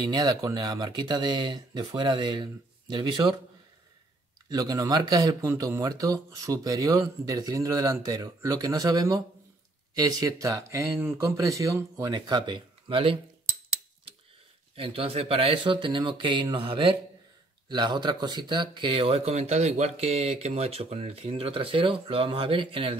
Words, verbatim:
alineada con la marquita de, de fuera del, del visor, lo que nos marca es el punto muerto superior del cilindro delantero. Lo que no sabemos es si está en compresión o en escape, ¿vale? Entonces para eso tenemos que irnos a ver las otras cositas que os he comentado, igual que, que hemos hecho con el cilindro trasero, lo vamos a ver en el